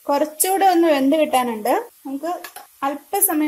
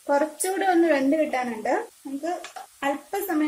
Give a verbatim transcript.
കുറച്ചുകൂടെ ഒന്ന് വെന്ത് കിട്ടാനുണ്ട്. നമുക്ക് അല്പസമയം